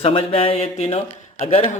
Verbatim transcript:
समझ में आया ये तीनों? अगर हम